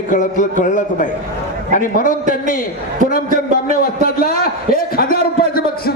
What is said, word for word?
कळत कळलंच नाही आणि म्हणून त्यांनी पूनमचंद बामणे वस्तादला एक हजार रुपयाचं बक्षीस